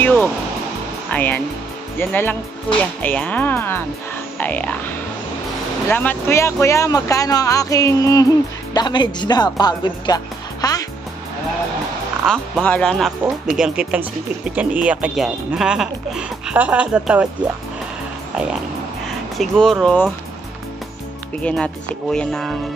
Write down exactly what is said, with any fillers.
You. Ayan. Diyan na lang, kuya. Ayan. Ayan. Salamat, kuya. Kuya, magkano ang aking damage na? Pagod ka. Ha? Ah, bahala na ako. Bigyan kitang silpita dyan. Iyak ka dyan. Natawad yan. Ayan. Siguro, bigyan natin si kuya ng